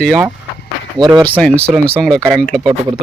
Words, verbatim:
ஒரு வருஷம் இன்சூரன்ஸும் உங்களுக்கு கரண்ட்டில் போட்டு கொடுத்துருவோம்.